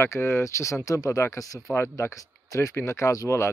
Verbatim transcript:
Dacă ce se întâmplă dacă, se fac, dacă treci prin cazul ăla